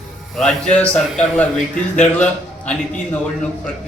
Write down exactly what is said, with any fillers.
राज्य सरकारला वेठीस धरलं आणि ती निवडणूक प्रक्रिया